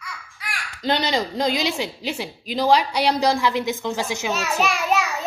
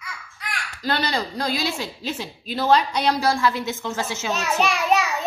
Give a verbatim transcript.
No, no, no, no, you listen, listen. You know what? I am done having this conversation with you.